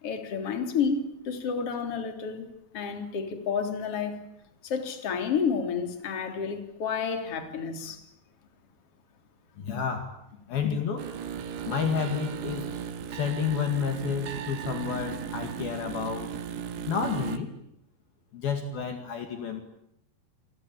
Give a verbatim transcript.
It reminds me to slow down a little and take a pause in the life. Such tiny moments add really quiet happiness. Yeah, and you know, my habit is sending one message to someone I care about. Not daily, just when I remember.